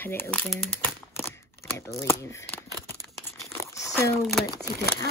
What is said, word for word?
cut it open, I believe. So let's take it out.